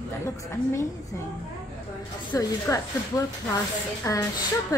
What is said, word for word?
That looks amazing. So you've got the book plus uh, shopper.